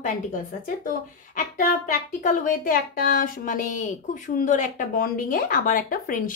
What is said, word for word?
Pentacles আছে। তো একটা প্র্যাকটিক্যাল ওয়েতে একটা মানে খুব সুন্দর একটা বন্ডিংয়ে আবার একটা ফ্রেন্ডশিপ